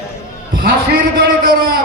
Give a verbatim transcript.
ফাঁসির দড়ি তোরা